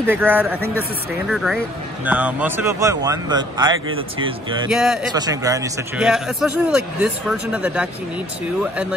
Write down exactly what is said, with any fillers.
Big Red, I think this is standard, right? No, most people play one, but I agree that two is good. Yeah. It, especially in grindy situations. Yeah, especially with like this version of the deck, you need two. And like